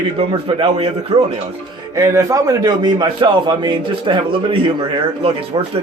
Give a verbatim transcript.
baby boomers, but now we have the Cruel Neos. And if I'm going to do a meme myself, I mean, just to have a little bit of humor here, look, it's worse than